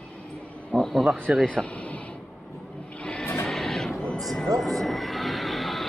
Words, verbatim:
On, on va resserrer ça.